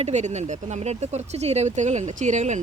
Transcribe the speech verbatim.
ആയിട്ട് വരുന്നുണ്ട്. അപ്പോൾ നമ്മുടെ അടുത്ത് കുറച്ച് ചീരവിത്തുകളുണ്ട് ചീരകളുണ്ട്